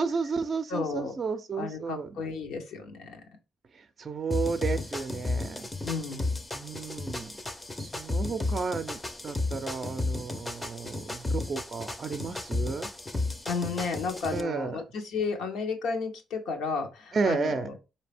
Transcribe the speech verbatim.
そうそうそうそうそうそうそう。あれかっこいいですよね。そうですね。うん。うん。その他だったら、あの、どこかあります？あのね、なんかあの、ええ。私アメリカに来てから、ええあのええ。